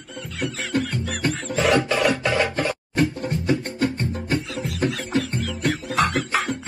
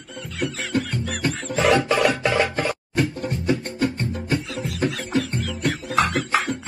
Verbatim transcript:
(no speech)